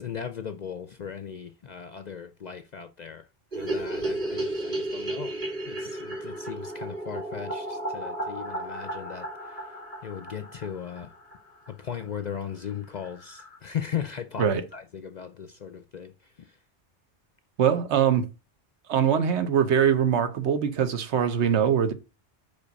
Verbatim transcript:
inevitable for any uh, other life out there. And, uh, I, I, just, I just don't know. It's, it seems kind of far-fetched to, to even imagine that it would get to uh, a point where they're on Zoom calls hypothesizing right. about this sort of thing. Well, um, on one hand, we're very remarkable because as far as we know, we're the